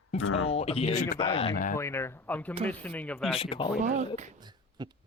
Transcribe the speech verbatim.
No, I'm getting a vacuum cleaner. I'm commissioning a vacuum cleaner.